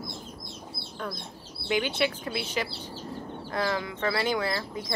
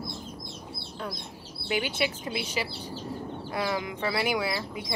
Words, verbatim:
Um, baby chicks can be shipped um, from anywhere because